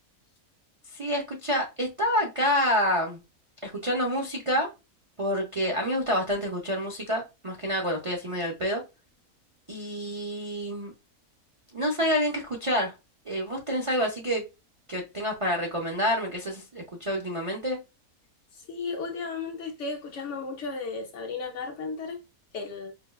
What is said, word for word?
Sí, escucha, estaba acá escuchando música porque a mí me gusta bastante escuchar música, más que nada cuando estoy así medio al pedo. Y no sabía bien qué escuchar. Eh, ¿vos tenés algo así que, que tengas para recomendarme, que hayas escuchado últimamente? Sí, últimamente estoy escuchando mucho de Sabrina Carpenter. El